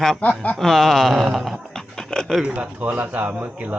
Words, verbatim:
ครับอ่ากินโทรศัพท์เมื่อกี้